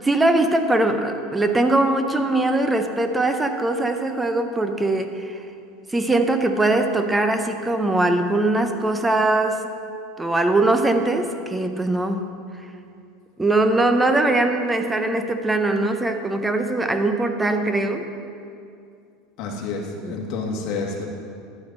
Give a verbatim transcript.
Sí la he visto, pero le tengo mucho miedo y respeto a esa cosa, a ese juego, porque sí siento que puedes tocar así como algunas cosas o algunos entes que pues no, no, no, no deberían estar en este plano, ¿no? O sea, como que abres algún portal, creo. Así es. Entonces,